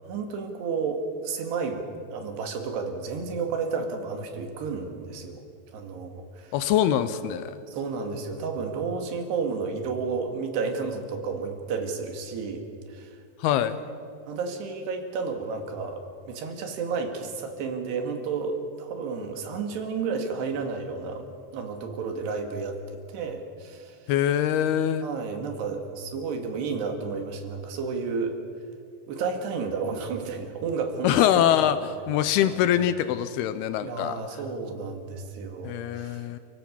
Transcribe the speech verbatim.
本当にこう狭いあの場所とかでも全然呼ばれたら多分あの人行くんですよ。あのあ、そうなんですね。そうなんですよ。多分老人ホームの移動みたいなのとかも行ったりするし、はい。私が行ったのもなんかめちゃめちゃ狭い喫茶店で本当多分さんじゅうにんぐらいしか入らないようなあのところでライブやってて、へえ。はい、なんかすごいでもいいなと思いました。なんかそういう歌いたいんだろうなみたいな、音楽本当にああ、もうシンプルにってことですよね、ななんいやーか。そうなんですよ。へえ。